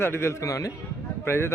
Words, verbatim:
అడిగి తెలుసుకుందామండి. ప్రైజ్